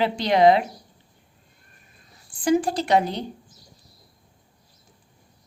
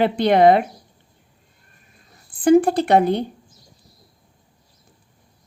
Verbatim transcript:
prepared synthetically